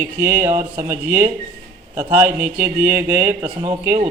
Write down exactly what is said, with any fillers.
देखिए और समझिए तथा नीचे दिए गए प्रश्नों के